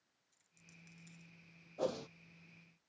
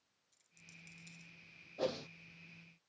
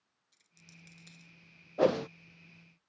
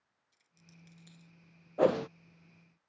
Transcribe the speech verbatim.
(no speech)